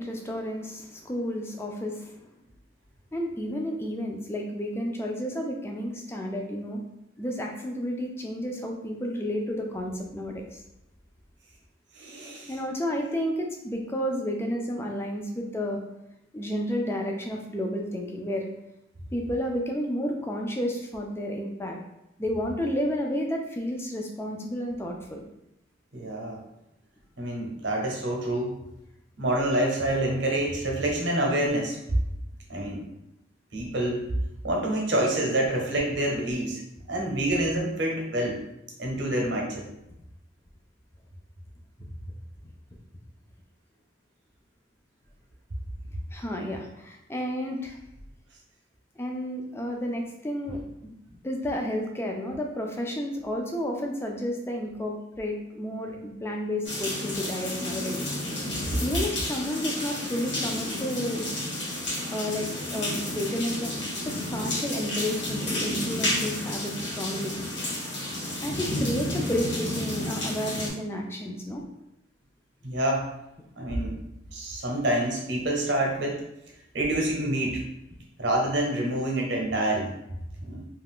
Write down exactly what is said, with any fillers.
restaurants, schools, office, and even in events like vegan choices are becoming standard, you know. This accessibility changes how people relate to the concept nowadays. And also, I think it's because veganism aligns with the general direction of global thinking, where people are becoming more conscious for their impact. They want to live in a way that feels responsible and thoughtful. I mean, that is so true. Modern lifestyle encourage reflection and awareness. I mean, people want to make choices that reflect their beliefs, and veganism fit well into their mindset. Huh, yeah. And and uh, the next thing is the healthcare. No, the professions also often suggest they incorporate more plant-based foods into diet nowadays. Even if someone does not fully commit to uh, like um, veganism, this partial encouragement to influence these habits strongly, and it creates a bridge between uh, awareness and actions. No. Yeah, I mean, sometimes people start with reducing meat rather than removing it entirely.